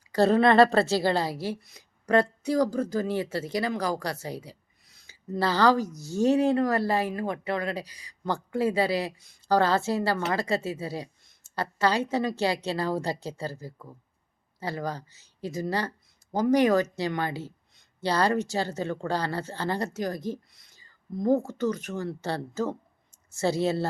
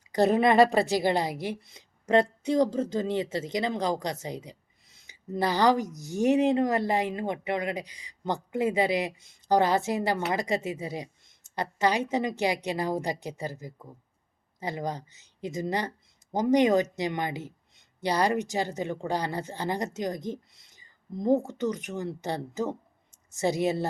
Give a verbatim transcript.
ಕರುನಾಡ ಪ್ರಜೆಗಳಾಗಿ ಪ್ರತಿಯೊಬ್ಬರು ಧ್ವನಿ ಎತ್ತೋದಕ್ಕೆ ನಮ್ಗೆ ಅವಕಾಶ ಇದೆ. ನಾವು ಏನೇನೂ ಅಲ್ಲ, ಇನ್ನು ಹೊಟ್ಟೆ ಒಳಗಡೆ ಮಕ್ಕಳಿದ್ದಾರೆ, ಅವ್ರ ಆಸೆಯಿಂದ ಮಾಡ್ಕೊತಿದ್ದಾರೆ. ಆ ತಾಯ್ತನಕ್ಕೆ ಯಾಕೆ ನಾವು ಧಕ್ಕೆ ತರಬೇಕು ಅಲ್ವಾ? ಇದನ್ನು ಒಮ್ಮೆ ಯೋಚನೆ ಮಾಡಿ. ಯಾರ ವಿಚಾರದಲ್ಲೂ ಕೂಡ ಅನ ಅನಗತ್ಯವಾಗಿ ಮೂಗು ತೂರಿಸುವಂಥದ್ದು ಸರಿಯಲ್ಲ